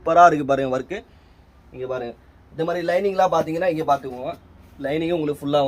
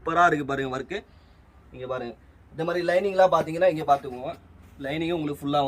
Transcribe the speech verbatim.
சூப்பராக இருக்குது பாருங்கள் ஒர்க்கு. இங்கே பாருங்கள் இந்த மாதிரி லைனிங்லாம் பார்த்தீங்கன்னா இங்கே பார்த்துக்குவோங்க. லைனிங்கும் உங்களுக்கு ஃபுல்லாக